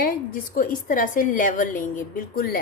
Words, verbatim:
जिसको इस तरह से लेवल लेंगे, बिल्कुल लेवल।